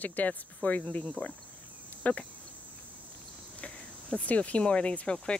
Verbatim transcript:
deaths before even being born. Okay, let's do a few more of these real quick.